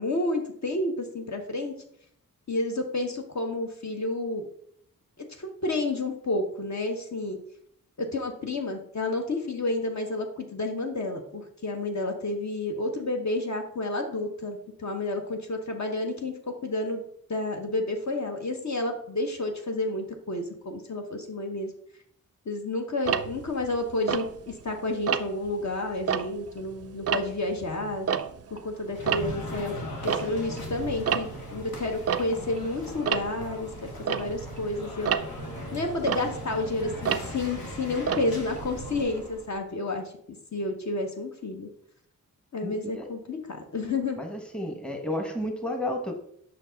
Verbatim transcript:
muito tempo assim pra frente. E às vezes eu penso como o filho, é, tipo, prende um pouco, né? Assim, eu tenho uma prima, ela não tem filho ainda, mas ela cuida da irmã dela, porque a mãe dela teve outro bebê já com ela adulta. Então a mãe dela continua trabalhando e quem ficou cuidando da- do bebê foi ela. E assim, ela deixou de fazer muita coisa, como se ela fosse mãe mesmo. Às vezes Nunca, nunca mais ela pôde estar com a gente em algum lugar, evento, não, não pode viajar por conta da criança. Eu fico pensando nisso também, que eu quero conhecer muitos lugares, quero fazer várias coisas. Eu não ia poder gastar o dinheiro assim, sem, sem nenhum peso na consciência, sabe? Eu acho que se eu tivesse um filho, às vezes é complicado. Mas assim, é, eu acho muito legal teu,